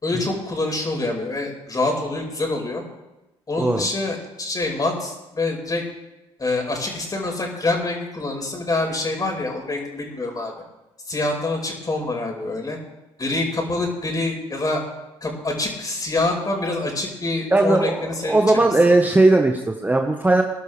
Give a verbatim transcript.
Öyle çok kullanışlı oluyor yani ve rahat oluyor, güzel oluyor. Onun Doğru. dışı şey mat ve direkt e, açık istemiyorsak krem rengi kullanırsın. Bir daha bir şey var ya, o rengi bilmiyorum abi. Siyahtan açık ton var abi öyle. Gri, kapalı gri ya da açık siyahtan biraz açık bir ton renklerini seçebiliriz. O zaman e, şey demek istiyorsun. Yani bu fayans